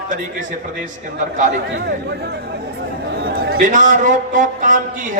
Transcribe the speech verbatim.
तरीके से प्रदेश के अंदर कार्य की है, बिना रोक टोक काम की है।